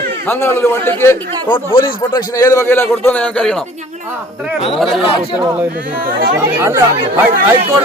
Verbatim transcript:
അങ്ങനെയുള്ള ഒരു വണ്ടിക്ക് പോലീസ് പ്രൊട്ടക്ഷൻ ഏത് വകയിലാണ് കൊടുത്തതെന്ന് ഞങ്ങൾക്ക് അറിയണം. അല്ല ഹൈക്കോടതി